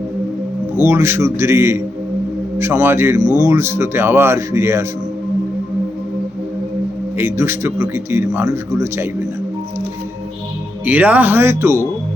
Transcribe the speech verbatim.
ভুল শুধরিয়ে সমাজের মূল স্রোতে আবার ফিরে আসুন। এই দুষ্ট প্রকৃতির মানুষগুলো চাইবে না। এরা হয়তো